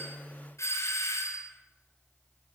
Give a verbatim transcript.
(no speech)